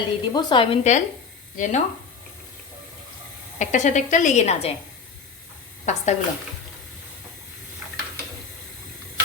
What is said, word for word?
দিয়ে দিব সয়াবিন তেল যেন একটার সাথে একটা লেগে না যায় পাস্তাগুলো।